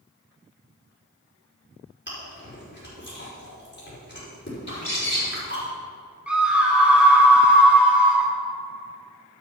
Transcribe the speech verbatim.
(no speech)